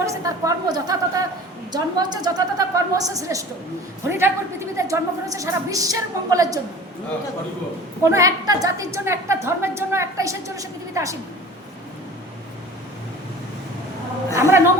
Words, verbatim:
তার কর্ম যথাযথতা জন্ম হচ্ছে যথাযথ কর্ম হচ্ছে শ্রেষ্ঠ। হরি ঠাকুর পৃথিবীতে জন্ম করেছে সারা বিশ্বের মঙ্গলের জন্য, কোনো একটা জাতির জন্য, একটা ধর্মের জন্য, একটা ইসের জন্য সে পৃথিবীতে আসেনি। আমরা নম